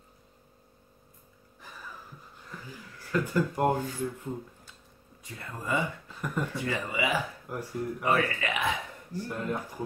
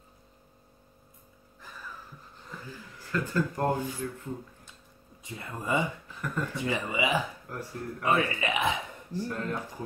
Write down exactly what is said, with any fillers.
Ça donne pas envie de fou. Tu la vois? Tu la vois? Oh, c'est... Oh là là. Ça a l'air trop